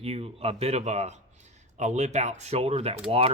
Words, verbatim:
you a bit of a, a lip out shoulder that water